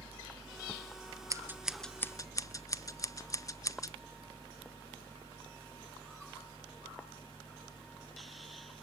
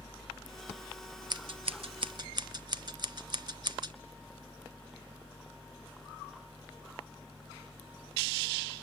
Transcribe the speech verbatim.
(no speech)